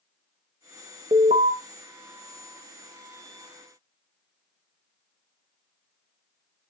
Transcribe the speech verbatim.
(no speech)